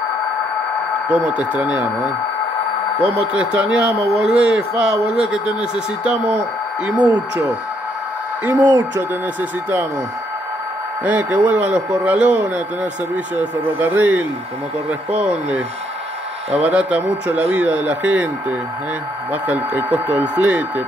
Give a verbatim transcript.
¿Cómo te extrañamos, eh? ¿Cómo te extrañamos? Volvé, Fa, volvé, que te necesitamos y mucho. Y mucho te necesitamos. Eh, que vuelvan los corralones a tener servicio de ferrocarril, como corresponde. Abarata mucho la vida de la gente, eh, baja el, el costo del flete.